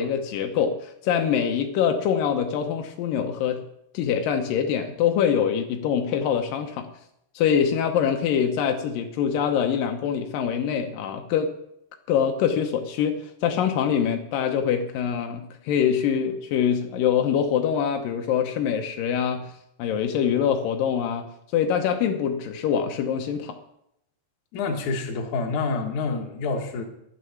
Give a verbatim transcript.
一个结构，在每一个重要的交通枢纽和地铁站节点都会有一一栋配套的商场，所以新加坡人可以在自己住家的一两公里范围内啊，各各各取所需。在商场里面，大家就会嗯可以去去有很多活动啊，比如说吃美食呀，啊有一些娱乐活动啊，所以大家并不只是往市中心跑。那其实的话，那那要是